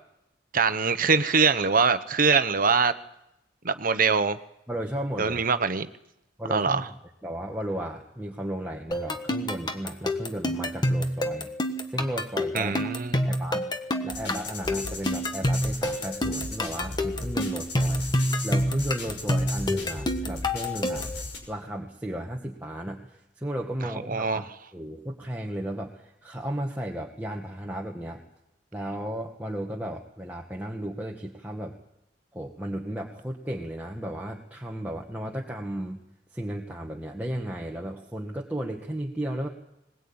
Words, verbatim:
การขึ้นเครื่องหรือว่าแบบเครื่องหรือว่าแบบโมเดลวาโลชอบหมหรือมันดเลยมีมากกว่านี้วาโลอ๋อเหรอชอบหมดเลยแต่ว่าวาโลอะมีความหลงใหลในแบบเครื่องยนต์ใช่ไหมแล้วเครื่องยนต์มาจากโรลส์รอยซ์ซึ่งโรลส์รอยซ์อืก็แอร์บัมสและแอร์บัสอันนั้นอะจะเป็นแบบแอร์บัสเอสามแปดศูนย์ที่แบบว่ามีเครื่องยนต์โรลส์รอยซ์แล้วเครื่องยนต์โรลส์รอยซ์อันหนึ่งอะแบบเครื่องหนึ่งอะราคาแบบสี่ร้อยห้าสิบล้านอะซึ่งเราก็มองโอ้โหว่าแบบโอ้โหโคตรแพงเลยแล้วแบบเขาเอามาใส่แบบยานพาหนะแบบเนี้ย แล้ววาโลก็แบบเวลาไปนั่งดูก็จะคิดภาพแบบโหมนุษย์แบบโคตรเก่งเลยนะแบบว่าทำแบบว่านวัตกรรมสิ่งต่างๆแบบเนี้ยได้ยังไงแล้วแบบคนก็ตัวเล็กแค่นิดเดียวแล้วแบบ